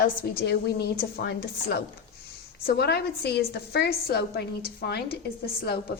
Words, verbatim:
else we do, we need to find the slope. So what I would see is the first slope I need to find is the slope of